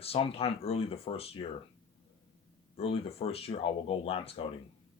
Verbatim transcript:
sometime early the first year. Early the first year, I will go land scouting.